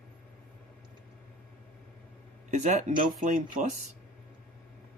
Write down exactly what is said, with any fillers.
Is that No Flame Plus?